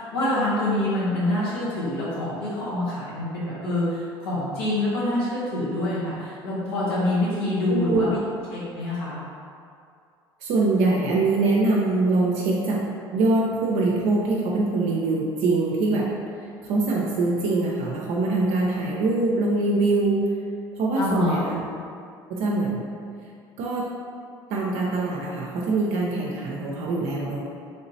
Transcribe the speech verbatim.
ว่าร้านตัวนี้มันมันน่าเชื่อถือแล้วของที่เขาเอามาขายมันเป็นแบบเออของจริงแล้วก็น่าเชื่อถือด้วยค่ะเราพอจะมีวิธีดูหรือว่าวิธีเช็กไหมอะคะส่วนใหญ่อันนี้แนะนำลองเช็กจากยอดผู้บริโภคที่เขาเป็นคนรีวิวจริงที่แบบเขาสั่งซื้อจริงอะค่ะแล้วเขามาทำการถ่ายรูปลงรีวิวเพราะว่าอะฮะส่วนใหญ่แล้วเขาจะเหมือนก็ตามการตลาดอะค่ะเขาจะมีการแข่งขันของเขาอยู่แล้วเนาะ